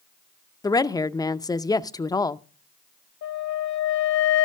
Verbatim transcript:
The red-haired man says yes to it all.